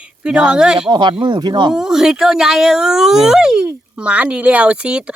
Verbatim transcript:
พี่น้องเอ้ยเอาหอดมือพี่น้องโอ้ยตัวใหญ่เอ้ยหมาดีแล้วสิ